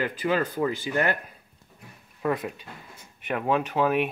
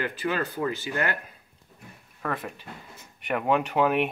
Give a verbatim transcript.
We have two hundred forty, see that? Perfect. Should have one twenty.